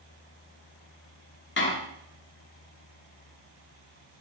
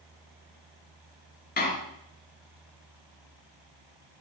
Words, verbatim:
(no speech)